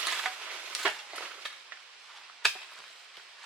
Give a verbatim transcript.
(no speech)